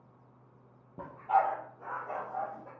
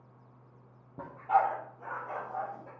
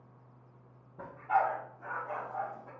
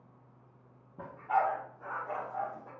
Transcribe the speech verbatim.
(no speech)